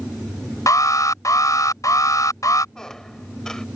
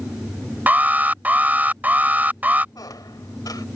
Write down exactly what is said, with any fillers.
(no speech)